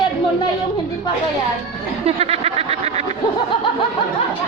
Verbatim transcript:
Mo na yung hindi pa bayan.